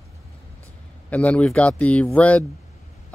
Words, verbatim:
And then we've got the red